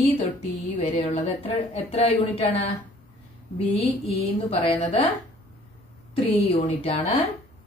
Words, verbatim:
E തൊട്ട് E വരെയുള്ളത് എത്ര എത്ര യൂണിറ്റ് ആണ്? ബി ഇ എന്ന് പറയുന്നത് ത്രീ യൂണിറ്റ് ആണ്.